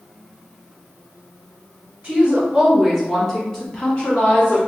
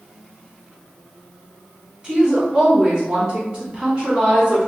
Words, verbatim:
She is always wanting to patronize or